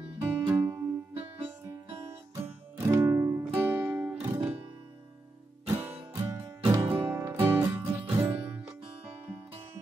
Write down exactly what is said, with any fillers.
(no speech)